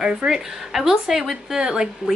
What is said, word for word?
over it. I will say with the like